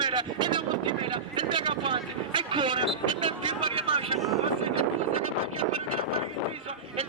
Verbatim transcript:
primera, e la ultimera, e da capante, ancora, e tanti vari marcia, ma se non fosse la macchia per la parentesa, e